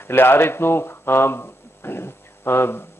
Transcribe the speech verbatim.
એટલે આ રીતનું